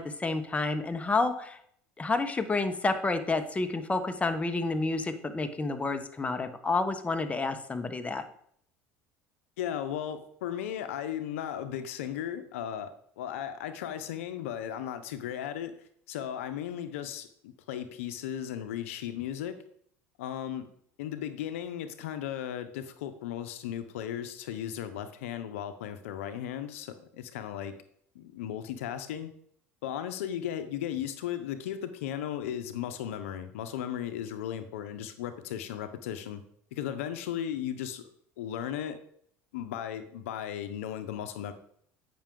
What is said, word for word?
at the same time, and how how does your brain separate that so you can focus on reading the music but making the words come out? I've always wanted to ask somebody that. Yeah, well, for me, I'm not a big singer. Uh, well, I, I try singing, but I'm not too great at it. So I mainly just play pieces and read sheet music. Um, in the beginning, it's kind of difficult for most new players to use their left hand while playing with their right hand. So it's kind of like multitasking. But honestly, you get you get used to it. The key of the piano is muscle memory. Muscle memory is really important. Just repetition, repetition, because eventually you just learn it by by knowing the muscle memory.